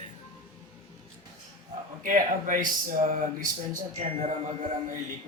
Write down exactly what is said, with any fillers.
okay, अब guys dispenser के अंदर हम अगर हमें लिक्विड